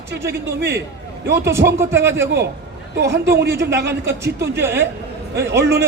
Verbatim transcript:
실질적인 놈이 이것도 선거 때가 되고 또 한동훈이 요즘 나가니까 뒷돈 이제 언론에